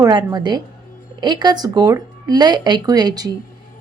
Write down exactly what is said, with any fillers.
फळांमध्ये एकच गोड लय ऐकू यायची.